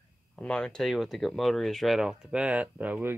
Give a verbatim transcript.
I'm not going to tell you what the motor is right off the bat, but I will